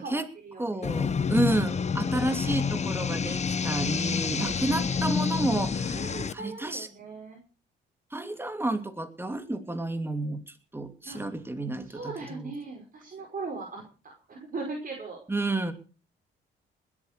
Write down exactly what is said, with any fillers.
結構、うん、新しいところができたり、なくなったものも、あれ、確かね。スパイダーマンとかってあるのかな、今も。ちょっとあ、調べてみないとそうだけど。だよね。私の頃はあった。けどうん。